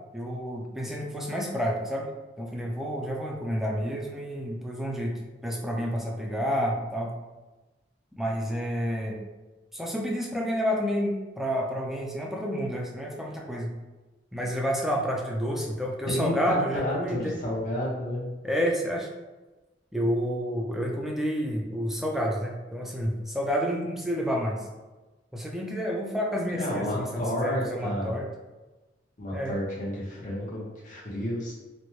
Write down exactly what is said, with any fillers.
Eu pensei que fosse mais prático, sabe? Então eu falei, eu vou, já vou encomendar mesmo e depois dou um jeito. Peço para alguém passar a pegar e tal. Mas é. Só se eu pedisse para alguém levar também para para alguém, assim, não para todo mundo, né? Senão ia ficar muita coisa. Mas levar, sei lá, uma prato de doce, então, porque o Tem salgado eu já batata de encomendei. salgado, né? É, você acha? Eu, eu encomendei os salgados, né? Então, assim, salgado não precisa levar mais. Então, se alguém quiser, eu vou falar com as minhas Ah, tias, assim, uma se elas quiserem fazer uma torta, torta. uma É, tortinha de frango, de frios.